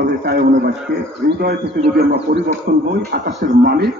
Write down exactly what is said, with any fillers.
চাই অনুবাদকে হৃদয় থেকে যদি আমরা পরিবর্তন হই, আকাশের মালিক